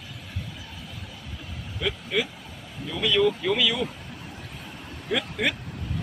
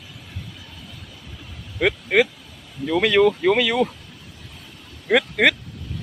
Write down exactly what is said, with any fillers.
อึดอึดอยู่ไม่อยู่อยู่ไม่อยู่อึดอึด